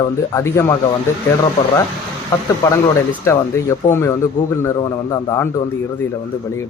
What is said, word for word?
வந்து அதிகமாக வந்து தேடப்படுற பத்து படங்களோட லிஸ்ட்டை வந்து எப்போவுமே வந்து கூகுள் நிறுவனம் வந்து அந்த ஆண்டு வந்து இறுதியில் வந்து வெளியிடும்.